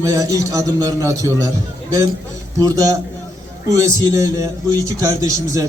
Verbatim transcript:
veya ilk adımlarını atıyorlar. Ben burada bu vesileyle bu iki kardeşimize